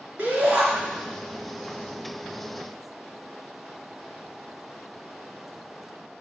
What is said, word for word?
(no speech)